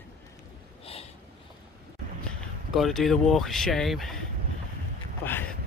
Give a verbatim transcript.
Got to do the walk of shame.